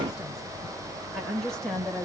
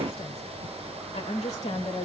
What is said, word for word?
I understand that I